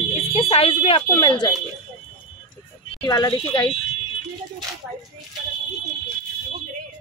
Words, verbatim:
इसके साइज भी आपको मिल जाएंगे। ये वाला देखिए गाइस।